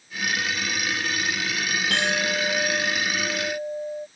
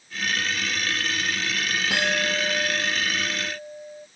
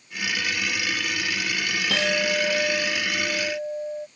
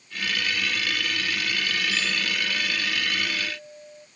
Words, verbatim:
(no speech)